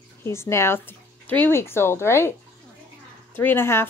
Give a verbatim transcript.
He's now th three weeks old, right? Three and a half.